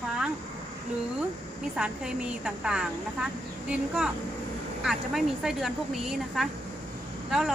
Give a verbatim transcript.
ค้างหรือมีสารเคมีต่างๆนะคะดินก็อาจจะไม่มีไส้เดือนพวกนี้นะคะแล้วเรา